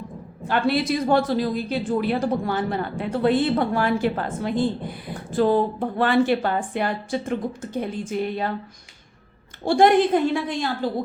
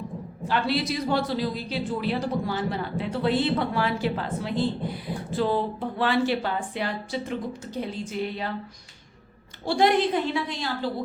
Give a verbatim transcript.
आपने ये चीज़ बहुत सुनी होगी कि जोड़ियाँ तो भगवान बनाते हैं, तो वही भगवान के पास, वही जो भगवान के पास या चित्रगुप्त कह लीजिए, या उधर ही कहीं ना कहीं आप लोगों